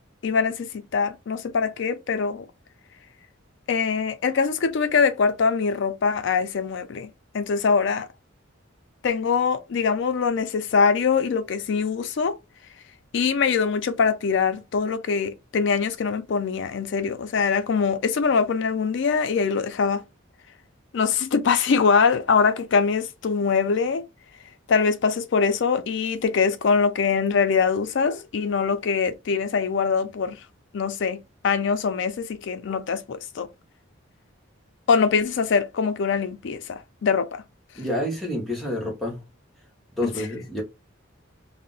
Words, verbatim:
iba a necesitar, no sé para qué, pero eh, el caso es que tuve que adecuar toda mi ropa a ese mueble. Entonces ahora tengo, digamos, lo necesario y lo que sí uso. Y me ayudó mucho para tirar todo lo que tenía años que no me ponía, en serio. O sea, era como, esto me lo voy a poner algún día y ahí lo dejaba. No sé si te pasa igual, ahora que cambies tu mueble, tal vez pases por eso y te quedes con lo que en realidad usas y no lo que tienes ahí guardado por, no sé, años o meses y que no te has puesto. O no piensas hacer como que una limpieza de ropa. Ya hice limpieza de ropa dos veces. Ya,